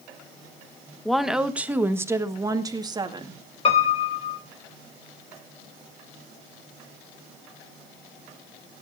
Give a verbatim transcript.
one oh two instead of one two seven.